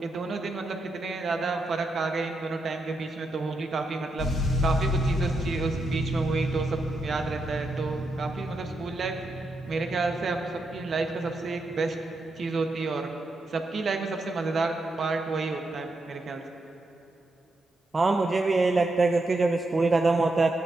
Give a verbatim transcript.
ये दोनों दिन मतलब कितने ज़्यादा फ़र्क आ गए इन दोनों टाइम के बीच में, तो वो भी काफ़ी मतलब काफ़ी कुछ चीज़ें उस चीज़ उस बीच में हुई तो सब याद रहता है। तो काफ़ी मतलब स्कूल लाइफ मेरे ख्याल से अब सबकी लाइफ का सबसे एक बेस्ट चीज़ होती है, और सबकी लाइफ में सबसे मज़ेदार पार्ट वही होता है मेरे ख्याल से। हाँ, मुझे भी यही लगता है, क्योंकि जब स्कूल खत्म होता है